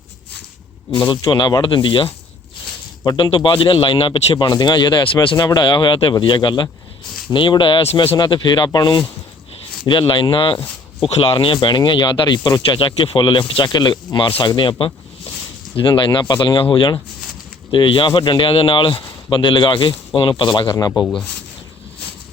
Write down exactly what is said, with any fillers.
मतलब झोना वढ़ दिंदी आ। ਵੱਢਣ ਤੋਂ ਬਾਅਦ ਜਿਹੜੀਆਂ ਲਾਈਨਾਂ ਪਿੱਛੇ ਬਣਦੀਆਂ ਜੇ ਤਾਂ ਐਸ ਐਮ ਐਸ ਨਾਲ ਵਢਾਇਆ ਹੋਇਆ ਤਾਂ ਵਧੀਆ ਗੱਲ ਹੈ, ਨਹੀਂ ਵਢਾਇਆ ਐਸ ਐਮ ਐਸ ਨਾਲ ਤਾਂ ਫਿਰ ਆਪਾਂ ਨੂੰ ਜਿਹੜੀਆਂ ਲਾਈਨਾਂ ਉਹ ਖਿਲਾਰਨੀਆਂ ਪੈਣਗੀਆਂ, ਜਾਂ ਤਾਂ ਰੀਪਰ ਉੱਚਾ ਚੱਕ ਕੇ ਫੁੱਲ ਲਿਫਟ ਚੱਕ ਕੇ ਮਾਰ ਸਕਦੇ ਆਪਾਂ ਜਿਹਦੇ ਲਾਈਨਾਂ ਪਤਲੀਆਂ ਹੋ ਜਾਣ, ਅਤੇ ਜਾਂ ਫਿਰ ਡੰਡਿਆਂ ਦੇ ਨਾਲ ਬੰਦੇ ਲਗਾ ਕੇ ਉਹਨਾਂ ਨੂੰ ਪਤਲਾ ਕਰਨਾ ਪਊਗਾ।